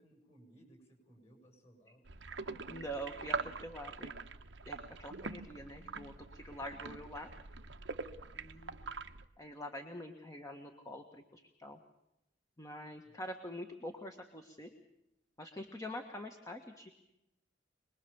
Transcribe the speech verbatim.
Comida que você comeu, passou mal? Não, fui atropelado. É, passou uma correria, né, que o outro tiro largou eu lá. E aí lá vai minha mãe carregar no colo pra ir para o hospital. Mas, cara, foi muito bom conversar com você. Acho que a gente podia marcar mais tarde de